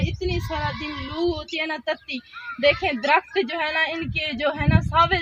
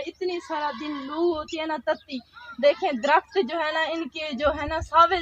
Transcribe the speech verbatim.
इतनी सारा दिन लू होती है ना तत्ती, देखें दरख्त जो है ना इनके जो है ना सावे